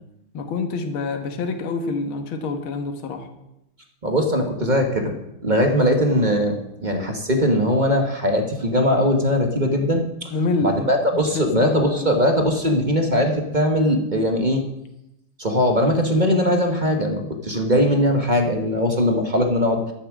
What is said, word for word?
ما كنتش ب- بشارك قوي في الانشطه والكلام ده بصراحه. ما بص انا كنت زيك كده لغايه ما لقيت ان، يعني حسيت ان هو انا حياتي في الجامعه اول سنه رتيبه جدا. وبعدين ممله بقيت ابص بتحس. بقيت ابص بقيت ابص ان في ناس عرفت تعمل يعني ايه صحاب. انا ما كانش في دماغي ان انا عايز اعمل حاجه، ما كنتش جاي مني اعمل حاجه ان انا اوصل لمرحله ان انا اقعد